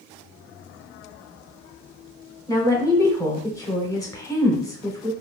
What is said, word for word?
Now let me behold the curious pins with which